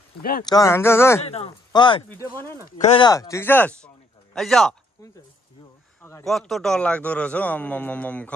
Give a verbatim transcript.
Cho ăn cho rồi. Ôi. Khơi ra, ठीक छ? Eyes. कस्तो डर लाग्दो रहेछ हौ।